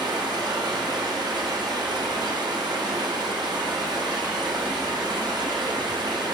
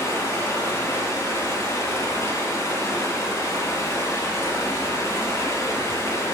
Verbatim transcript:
(no speech)